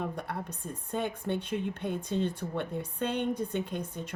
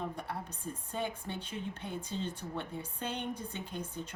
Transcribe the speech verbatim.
of the opposite sex, make sure you pay attention to what they're saying, just in case they're trying